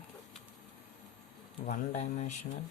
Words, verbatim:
one dimensional